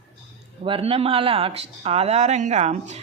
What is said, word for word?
వర్ణమాల ఆధారంగా